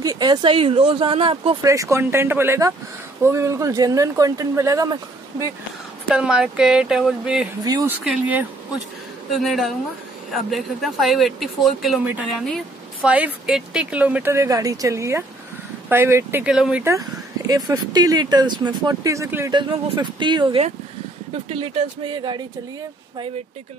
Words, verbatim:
कि ऐसा ही रोजाना आपको फ्रेश कंटेंट मिलेगा, वो भी बिल्कुल जेन्युइन कंटेंट मिलेगा। मैं भी आफ्टर मार्केट या कुछ भी व्यूज के लिए कुछ तो नहीं डालूंगा। आप देख सकते हैं फाइव एट्टी फोर किलोमीटर यानी फाइव एट्टी किलोमीटर ये गाड़ी चली है। फाइव एट्टी किलोमीटर ये फिफ्टी लीटर्स में, फोर्टी सिक्स लीटर्स में वो फिफ्टी हो गया, फिफ्टी लीटर्स में ये गाड़ी चली है फाइव एट्टी किलो